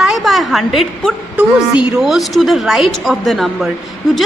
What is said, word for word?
By one hundred, put two zeros to the right of the number. You just